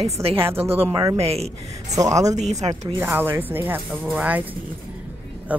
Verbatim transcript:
So they have the Little Mermaid. So all of these are three dollars, and they have a variety